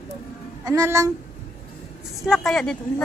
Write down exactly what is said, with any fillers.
Ano lang? Sila kaya dito?